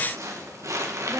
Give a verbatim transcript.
(no speech)